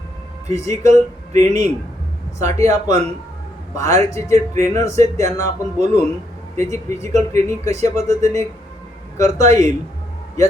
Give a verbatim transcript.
physical ट्रेनिंगसाठी आपण बाहेरचे जे ट्रेनर्स आहेत त्यांना आपण बोलून त्याची फिजिकल ट्रेनिंग कशा पद्धतीने करता येईल या